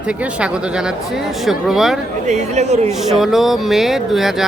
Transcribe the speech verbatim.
থেকে স্বাগত জানাচ্ছি। শুক্রবার ষোলো মে দুই হাজার